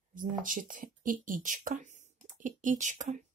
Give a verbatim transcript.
Значит, яичко, яичко.